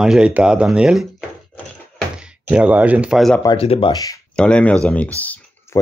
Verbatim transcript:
ajeitada nele. E agora a gente faz a parte de baixo. Olha aí, meus amigos.